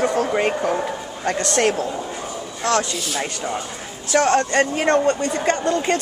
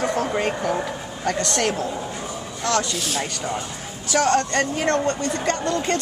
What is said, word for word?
Beautiful gray coat, like a sable. Oh, she's a nice dog. So, uh, and you know, we've got little kids